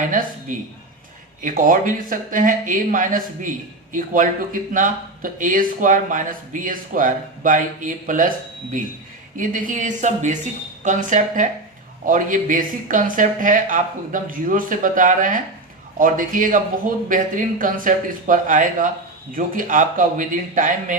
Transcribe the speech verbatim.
Minus B. एक और भी लिख सकते हैं a minus B equal to कितना, तो ए square minus B square by A plus B. ये देखिए ये सब बेसिक कंसेप्ट है और ये बेसिक कंसेप्ट है, आपको एकदम जीरो से बता रहे हैं। और देखिएगा बहुत बेहतरीन कंसेप्ट इस पर आएगा जो कि आपका विद इन टाइम में